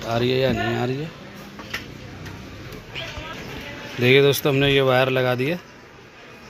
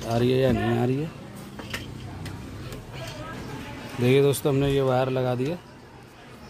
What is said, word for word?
आ रही है या नहीं आ रही है। देखिए दोस्तों, हमने ये वायर लगा दिया